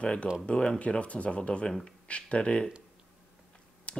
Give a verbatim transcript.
Byłem kierowcą zawodowym cztery